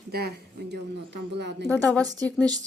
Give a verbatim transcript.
Да, там була одна. Да, да, у вас в тій книжці